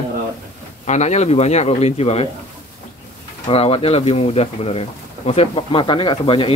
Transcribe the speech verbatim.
Merawat. Anaknya lebih banyak kalau kelinci bang ya? Merawatnya lebih mudah sebenarnya. Maksudnya makannya nggak sebanyak ini.